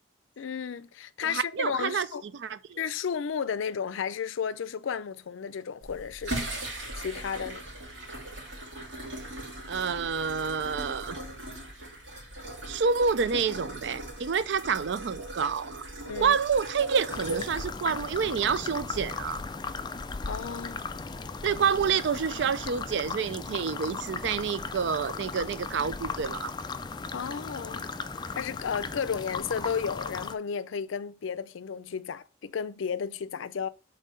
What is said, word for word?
嗯，它是那我还没有看到其种树，他点。是树木的那种，还是说就是灌木丛的这种，或者是其他的呢？呃，树木的那一种呗，因为它长得很高。灌嗯，木它也可能算是灌木，因为你要修剪啊。哦，对，灌木类都是需要修剪，所以你可以维持在那个那个那个高度，对吗？哦，它是呃各种颜色都有，然后你也可以跟别的品种去杂，跟别的去杂交。